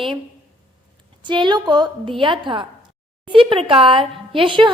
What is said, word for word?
चेलों को दिया था। इसी प्रकार यीशु